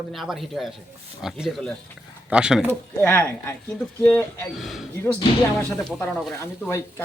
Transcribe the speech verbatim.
আবার হিট হয়ে আসে, হিটে চলে আসে। আসে না? হ্যাঁ, কিন্তু কে জিরোস যদি আমার সাথে প্রতারণা করে, আমি তো ভাই